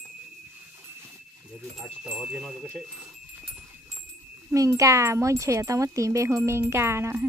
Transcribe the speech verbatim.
Mình cà mới chỉ tao mất tìm về hồi mình cà nè.